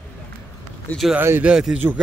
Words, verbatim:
يجوا العائلات يجوا